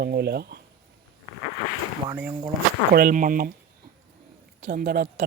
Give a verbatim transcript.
Vaniyamkulam കുഴൽമണ്ണം ചന്തടത്തറ